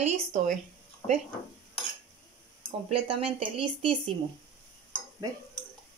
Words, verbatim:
Listo, ve, ve, completamente listísimo, ve.